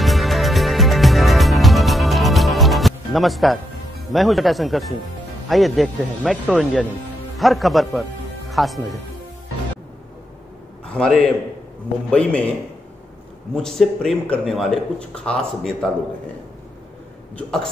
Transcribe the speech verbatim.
नमस्कार, मैं हूं जटाशंकर सिंह। आइए देखते हैं मेट्रो इंडिया न्यूज, हर खबर पर खास नजर। हमारे मुंबई में मुझसे प्रेम करने वाले कुछ खास नेता लोग हैं जो अक्सर